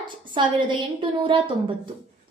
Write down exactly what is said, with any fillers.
ಸಾವಿರದ ಎಂಟುನೂರ ತೊಂಬತ್ತು.